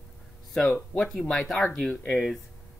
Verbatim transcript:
So what you might argue is